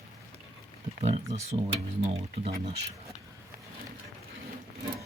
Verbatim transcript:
Тепер засовуємо знову туди наш